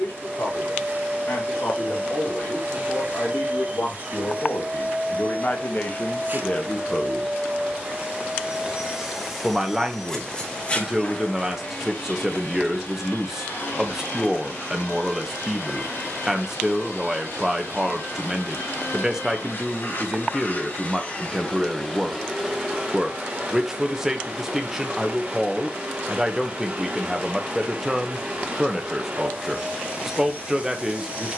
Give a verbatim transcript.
Copy them. And to copy them always, because I leave you at once to your authority, and your imagination to their repose. For my language, until within the last six or seven years, was loose, obscure, and more or less feeble. And still, though I have tried hard to mend it, the best I can do is inferior to much contemporary work. Work, which for the sake of distinction I will call, and I don't think we can have a much better term, furniture sculpture. Sculpture, that is, which